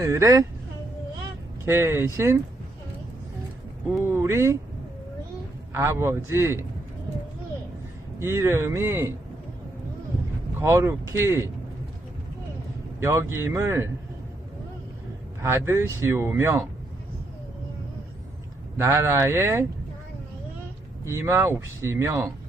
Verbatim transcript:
하늘에 계신 우리 아버지 이름이 거룩히 여김을 받으시오며 나라에 임하옵시며